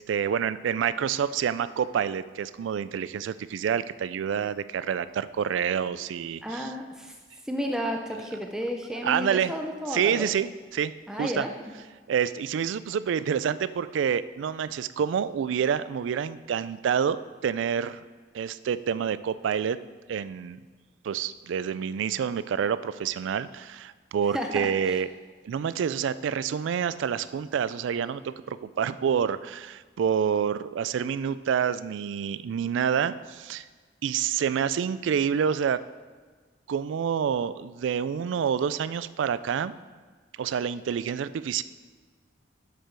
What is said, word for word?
Este, bueno, en, en Microsoft se llama Copilot, que es como de inteligencia artificial, que te ayuda de que a redactar correos y... Ah, similar a ChatGPT, Gemini. Ándale, sí, sí, sí, sí, ah, justo. Este, y se me hizo súper interesante porque, no manches, cómo hubiera, me hubiera encantado tener este tema de Copilot en, pues, desde mi inicio de mi carrera profesional, porque, no manches, o sea, te resume hasta las juntas, o sea, ya no me tengo que preocupar por, por hacer minutas ni, ni nada, y se me hace increíble, o sea, cómo de uno o dos años para acá, o sea, la inteligencia artificial